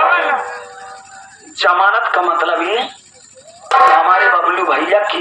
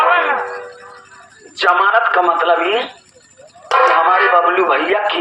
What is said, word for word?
जमानत का मतलब ये हमारे बबलू भैया